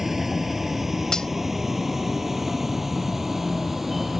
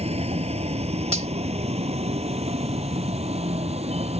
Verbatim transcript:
(no speech)